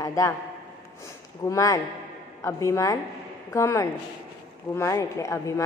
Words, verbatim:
દાદા, ગુમાન, અભિમાન, ઘમંડ. ગુમાન એટલે અભિમાન.